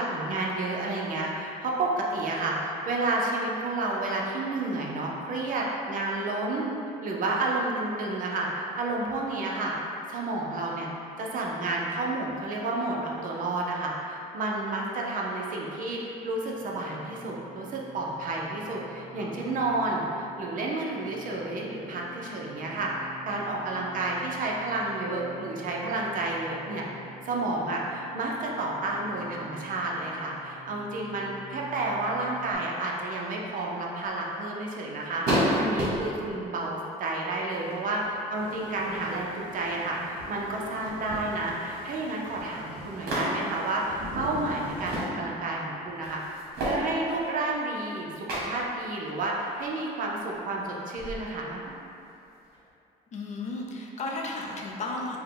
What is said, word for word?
ผลงานเยอะอะไรเงี้ยเพราะปกติอะค่ะเวลาชีวิตของเราเวลาที่เหนื่อยเนาะเครียดงานล้นหรือว่าอารมณ์ตึงๆอะค่ะอารมณ์พวกเนี้ยค่ะสมองเราเนี่ยจะสั่งงานเข้าโหมดเขาเรียกว่าโหมดเอาตัวรอดอะค่ะมันมักจะทำในสิ่งที่รู้สึกสบายที่สุดรู้สึกปลอดภัยที่สุดอย่างเช่นนอนหรือเล่นมือถือเฉยๆหรือพักเฉยๆเนี้ยค่ะการออกกำลังกายที่ใช้พลังเยอะหรือใช้พลังใจเยอะเนี่ยสมองอะมักจะต่อต้านโดยธรรมชาติเลยค่ะเอาจริงมันแค่แปลว่าร่างกายอะอาจจะยังไม่พร้อมรับพลังเพิ่มเฉยๆนะคะอันนี้คือคุณเบาใจได้เลยเพราะว่าเอาจริงการหาแรงจูงใจอะค่ะมันก็สร้างได้นะถ้าอย่างนั้นขอถามคุณหน่อยได้ไหมคะว่าเป้าหมายในการออกกำลังกายของคุณนะคะเพื่อให้รูปร่างดีสุขภาพดีหรือว่าให้มีความสุขความสดชื่นนะคะอืมก็ถ้าถามถึงเป้าหมาย